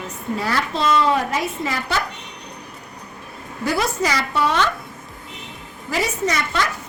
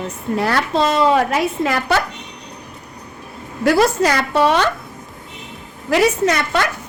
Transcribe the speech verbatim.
Snapper. Write snapper. Bibu snapper. Where is snapper?